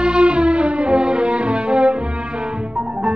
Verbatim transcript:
(no speech)